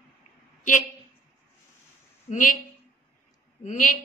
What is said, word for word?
Ye, nge, nge.